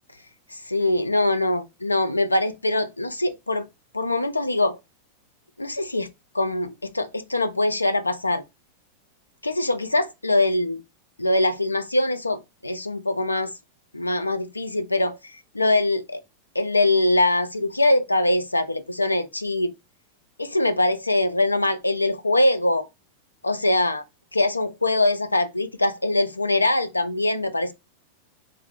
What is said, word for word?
Sí, no, no, no, me parece, pero no sé, por, por momentos digo, no sé si es con, esto, esto no puede llegar a pasar. Qué sé yo, quizás lo del, lo de la filmación, eso es un poco más, más, más difícil, pero lo del, el de la cirugía de cabeza que le pusieron el chip, ese me parece re normal. El del juego, o sea, que haya un juego de esas características, el del funeral también me parece.